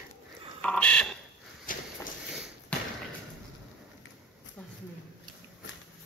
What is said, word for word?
(no speech)